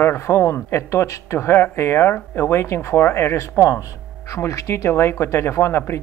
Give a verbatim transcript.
her phone attached to her ear, waiting for a response. Šmulkštyti laiko telefoną pridėti